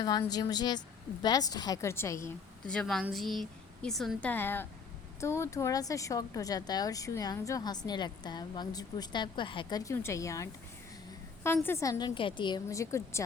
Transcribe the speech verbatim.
वांग जी मुझे best hacker चाहिए। तो जब वांग जी ये सुनता है तो थोड़ा सा शॉक्ड हो जाता है और शू यांग जो हंसने लगता है। वांग जी पूछता है आपको हैकर क्यों चाहिए आंट? वांग से सनरन कहती है मुझे कुछ